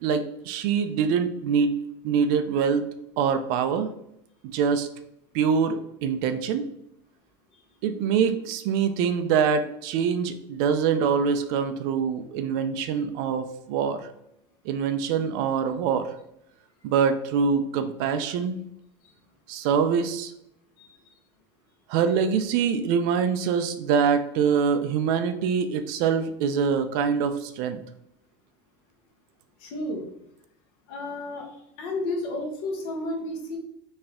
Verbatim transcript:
Like she didn't need needed wealth or power, just pure intention. It makes me think that change doesn't always come through invention of war, invention or war, but through compassion, service. Her legacy reminds us that uh, humanity itself is a kind of strength. True. Uh, and there's also someone we see